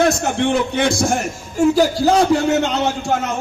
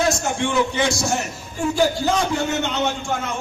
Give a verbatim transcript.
देश का ब्यूरोक्रेट्स है, इनके खिलाफ भी हमें आवाज उठाना हो।